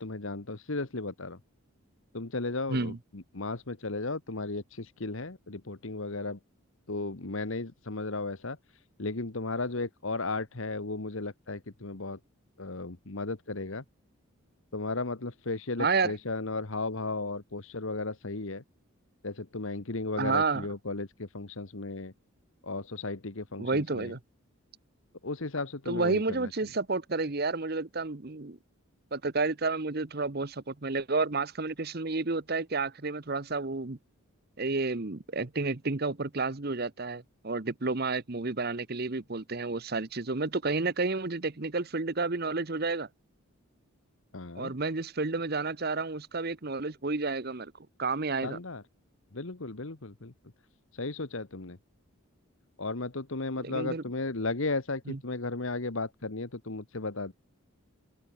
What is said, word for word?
तुम्हें जानता हूँ, सीरियसली बता रहा हूँ। तुम चले जाओ, हम्म। मास में चले जाओ, तुम्हारी अच्छी स्किल है रिपोर्टिंग वगैरह, तो मैं नहीं समझ रहा हूँ ऐसा। लेकिन तुम्हारा जो एक और आर्ट है वो मुझे लगता है कि तुम्हें बहुत अ, मदद करेगा। तुम्हारा मतलब फेशियल हाँ यार। एक्सप्रेशन और हाव भाव और पोस्चर वगैरह सही है। जैसे तुम एंकरिंग वगैरह की हाँ, हो कॉलेज के फंक्शंस में और सोसाइटी के वही फंक्शंस तो, वही में, तो। तो उस हिसाब से तो तुम्हें वही वही मुझे वो करना चीज चाहिए। सपोर्ट करेगी यार, मुझे लगता है। हम्म, पत्रकारिता में मुझे थोड़ा बहुत सपोर्ट मिलेगा, और मास कम्युनिकेशन में ये भी होता है कि आखिरी में थोड़ा सा वो, ये एक्टिंग एक्टिंग का ऊपर क्लास भी हो जाता है, और डिप्लोमा एक मूवी बनाने के लिए भी बोलते हैं, वो सारी चीजों में तो कहीं ना कहीं मुझे टेक्निकल फील्ड का भी नॉलेज हो जाएगा। हाँ, और मैं जिस फील्ड में जाना चाह रहा हूँ उसका भी एक नॉलेज हो ही जाएगा, मेरे को काम ही आएगा। शानदार। बिल्कुल बिल्कुल बिल्कुल, सही सोचा है तुमने। और मैं तो तुम्हें मतलब लेकिन अगर फिर, तुम्हें लगे ऐसा कि तुम्हें घर में आगे बात करनी है तो तुम मुझसे बता